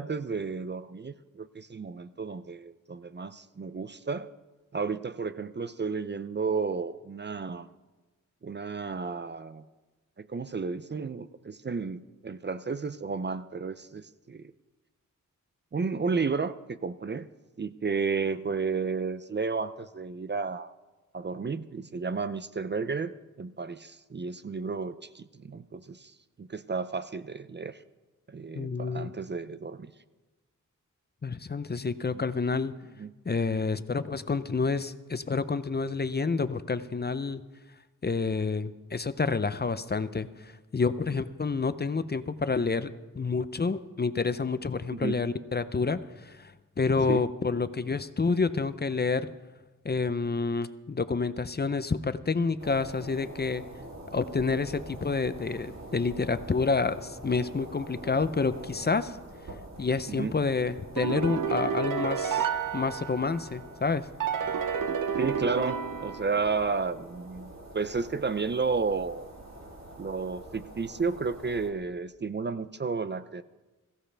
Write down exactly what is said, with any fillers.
Antes de dormir, creo que es el momento donde, donde más me gusta. Ahorita, por ejemplo, estoy leyendo una, una, ay, ¿cómo se le dice? Un- Es en, en francés es roman, pero es este, un, un libro que compré y que pues leo antes de ir a, a dormir y se llama míster Bergeret en París y es un libro chiquito, ¿no? Entonces, creo que está fácil de leer eh, pa- Mm, antes de dormir. interesante, sí, creo que al final Ujú. eh, espero pues continúes, espero continúes leyendo porque al final eh, eso te relaja bastante. Yo, por ejemplo, no tengo tiempo para leer mucho, me interesa mucho, por ejemplo, leer Ujú. literatura, pero Sí. por lo que yo estudio tengo que leer em, documentaciones súper técnicas, así de que obtener ese tipo de, de, de literatura s- me es muy complicado, pero quizás ya es Ujú. tiempo de, de leer un- a- algo más, más romance, ¿sabes? Sí, claro. O sea, mm, pues es que también lo, lo ficticio creo que estimula mucho la creatividad.